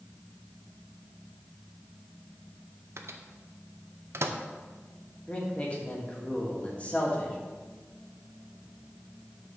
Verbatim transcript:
Drink makes men cruel and selfish.